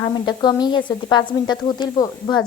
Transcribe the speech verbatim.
दहा मिनटं कमी गॅस होती, पाच मिनटात होतील भाजी.